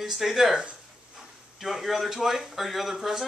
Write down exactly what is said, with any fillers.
Hey, stay there. Do you want your other toy or your other present?